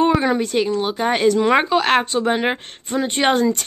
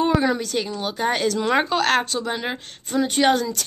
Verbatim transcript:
What we're going to be taking a look at is Marco Axelbender from the two thousand